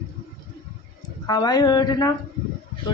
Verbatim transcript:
খাওয়াই হয়ে ওঠে না।